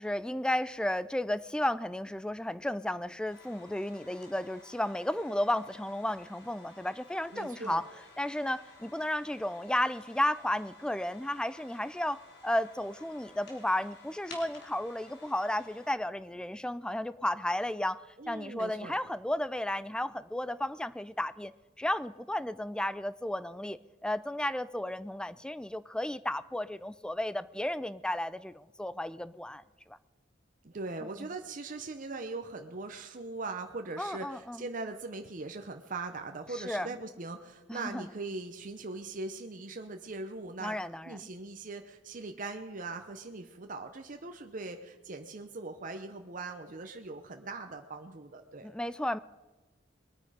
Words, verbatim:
是应该是这个期望肯定是说是很正向的，是父母对于你的一个就是期望，每个父母都望子成龙望女成凤嘛，对吧？这非常正常。但是呢，你不能让这种压力去压垮你个人，他还是你还是要呃走出你的步伐。你不是说你考入了一个不好的大学就代表着你的人生好像就垮台了一样。像你说的，你还有很多的未来，你还有很多的方向可以去打拼。只要你不断的增加这个自我能力，呃，增加这个自我认同感，其实你就可以打破这种所谓的别人给你带来的这种自我怀疑跟不安，是吧？对，我觉得其实现阶段也有很多书啊，或者是嗯嗯嗯，现在的自媒体也是很发达的，或者实在是，不行，那你可以寻求一些心理医生的介入，当那然当然，进行一些心理干预啊和心理辅导，这些都是对减轻自我怀疑和不安，我觉得是有很大的帮助的。对，没错。